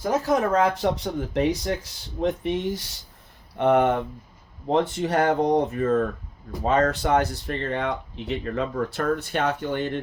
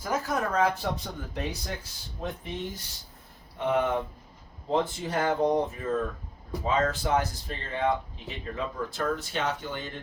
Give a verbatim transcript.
So that kind of wraps up some of the basics with these. Um, once you have all of your, your wire sizes figured out, you get your number of turns calculated.